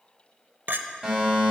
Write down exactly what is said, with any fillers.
(no speech)